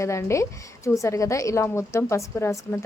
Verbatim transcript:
కదండి. చూసారు కదా, ఇలా మొత్తం పసుపు రాసుకున్న